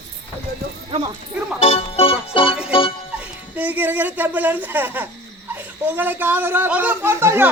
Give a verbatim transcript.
ஆமா இருமா நீங்க இருக்கிற தெம்பல இருந்த உங்களை காணறோம்